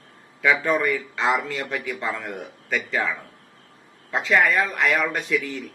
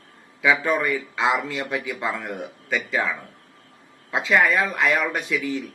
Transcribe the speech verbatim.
Territorial ആർമിയെ പറ്റി പറഞ്ഞത് തെറ്റാണ്. പക്ഷെ അയാൾ അയാളുടെ ശരിയിൽ